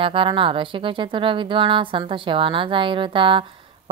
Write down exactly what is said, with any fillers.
त्या कारणान रसिक चतुर विद्वान संत शेवाना जाहीर होता।